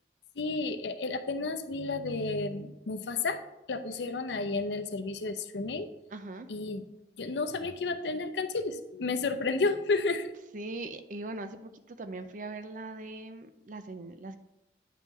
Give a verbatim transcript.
Sí, e- el- apenas vi la de Mufasa, la pusieron ahí en el servicio de streaming Ajá. y yo no sabía que iba a tener canciones. Me sorprendió. Sí, y bueno, hace poquito también fui a ver la de las,